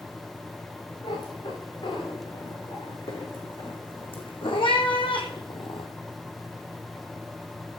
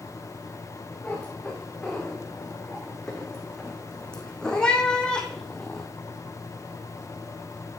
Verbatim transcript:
(no speech)